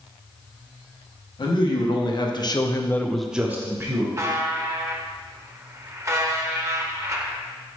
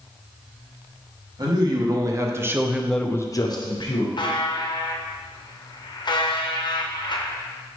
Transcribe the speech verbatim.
I knew you would only have to show him that it was just and pure.